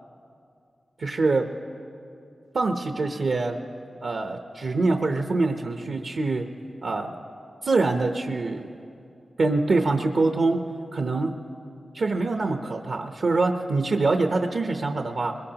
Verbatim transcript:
就是放弃这些呃执念或者是负面的情绪，去呃自然的去跟对方去沟通，可能确实没有那么可怕。所以说，你去了解他的真实想法的话。